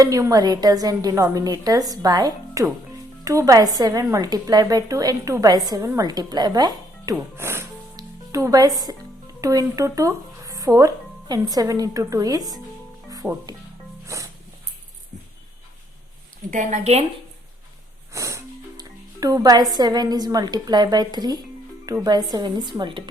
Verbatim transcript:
the numerators and denominators by two. two by seven multiplied by two and two by seven multiplied by two. two by two into two, four, and seven into two is fourteen. Then again two by seven is multiplied by three. two by seven is multiplied